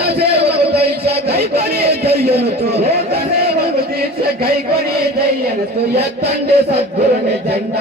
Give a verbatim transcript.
ఎత్తండి సద్గురుని జెండా.